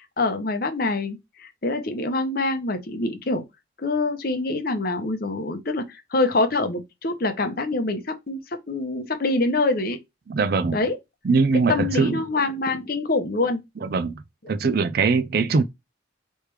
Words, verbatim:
ở ngoài Bắc này. Thế là chị bị hoang mang và chị bị, kiểu, cứ suy nghĩ rằng là ôi giời ôi, tức là hơi khó thở một chút là cảm giác như mình sắp sắp sắp đi đến nơi rồi ấy. Dạ vâng. Đấy, nhưng nhưng cái mà tâm thật lý sự nó hoang mang kinh khủng luôn. Dạ vâng, thật sự là cái cái chủng